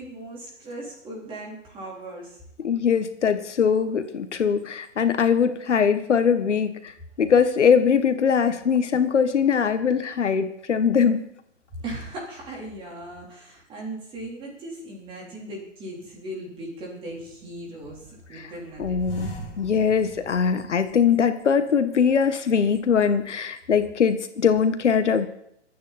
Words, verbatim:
more stressful than powers. Yes, that's so true. And I would hide for a week because every people ask me some question, I will hide from them. Yeah, and same but just imagine the kids will become the heroes literally. Oh, yes, I, I think that part would be a sweet one. Like kids don't care